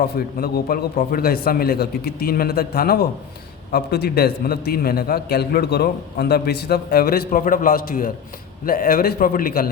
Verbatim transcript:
Profit, मतलब गोपाल को profit का हिस्सा मिलेगा क्योंकि तीन महीने तक था ना वो, अप टू दी डेज मतलब तीन महीने का। कैलकुलेट करो on the basis of average profit of last year, मतलब एवरेज प्रॉफिट निकालने